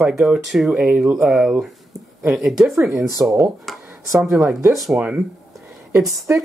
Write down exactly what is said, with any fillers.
If I go to a, uh, a different insole, something like this one, it's thick